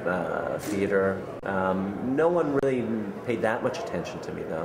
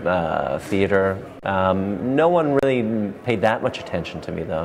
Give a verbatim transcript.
uh, theatre. Um, no one really paid that much attention to me, though.